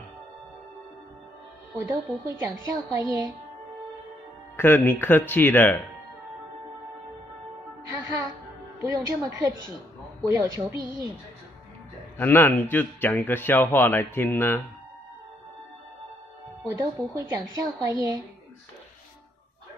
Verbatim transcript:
我都不会讲笑话耶。可你客气了。哈哈，不用这么客气，我有求必应。啊，那你就讲一个笑话来听呢。我都不会讲笑话耶。